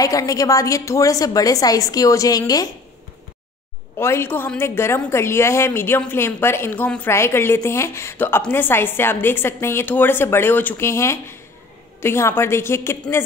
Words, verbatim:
Fry करने के बाद ये थोड़े से बड़े साइज के हो जाएंगे। ऑयल को हमने गरम कर लिया है मीडियम फ्लेम पर, इनको हम फ्राई कर लेते हैं। तो अपने साइज से आप देख सकते हैं ये थोड़े से बड़े हो चुके हैं। तो यहाँ पर देखिए कितने